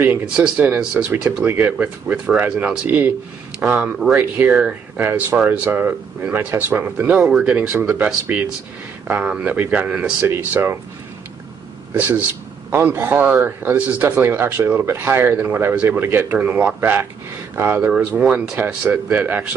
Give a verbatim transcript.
inconsistent as, as we typically get with, with Verizon L T E. Um, right here, as far as uh, my test went with the Note, we're getting some of the best speeds um, that we've gotten in the city. So this is on par. Uh, this is definitely actually a little bit higher than what I was able to get during the walk back. Uh, there was one test that, that actually